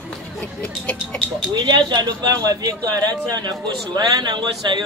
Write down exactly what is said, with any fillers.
William Jalupang wa Victor Aratia na Pusu wana ngosa yo